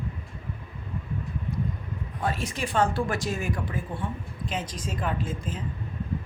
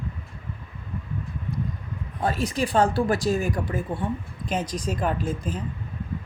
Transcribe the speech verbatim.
और इसके फालतू बचे हुए कपड़े को हम कैंची से काट लेते हैं।